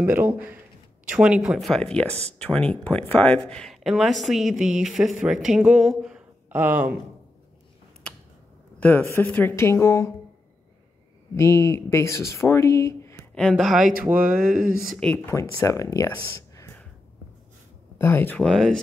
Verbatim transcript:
middle, twenty point five, yes, twenty point five. And lastly, the fifth rectangle, um, the fifth rectangle, the base was forty, and the height was eight point seven, yes. The height was